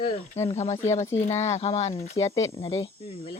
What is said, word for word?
เงินเขามาเสียภาษีหน้าเขามาเสียเต้นนะเด้